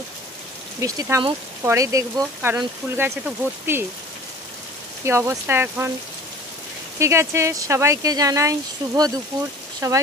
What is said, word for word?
বৃষ্টি থামুক, পরেই দেখব, কারণ ফুল গাছে তো ভর্তি কি অবস্থা এখন। ঠিক আছে, সবাইকে জানাই শুভ দুপুর। সবাই